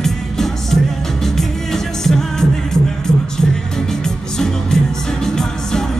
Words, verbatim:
placer, ella sabe la noche, solo piensa en pasar.